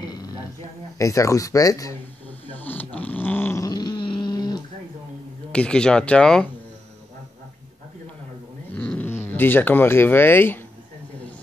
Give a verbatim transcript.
Et ça rouspète. Qu'est-ce que j'entends? Déjà comme un réveil.